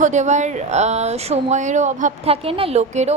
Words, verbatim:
দেওয়ার সময়েরও অভাব থাকে না, লোকেরও